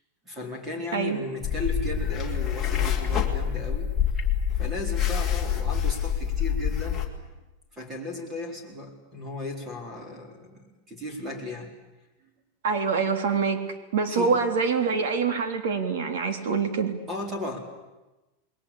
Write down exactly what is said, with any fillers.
فالمكان يعني ايوه متكلف جامد قوي وواخد مجهودات جامده قوي، فلازم بقى هو وعنده ستاف كتير جدا، فكان لازم ده يحصل بقى ان هو يدفع آه، كتير في الاكل يعني. ايوه ايوه فهمك، بس في هو زيه زي اي محل تاني يعني، عايز تقول لي كده؟ اه طبعا.